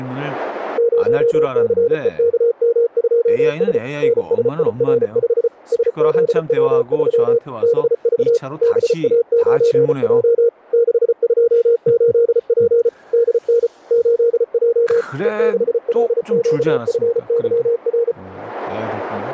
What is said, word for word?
질문을 안 할 줄 알았는데 에이아이는 에이아이고 엄마는 엄마네요. 스피커랑 한참 대화하고 저한테 와서 이 차로 다시 다 질문해요. 그래도 좀 줄지 않았습니까? 그래도 음, 에이아이 덕분에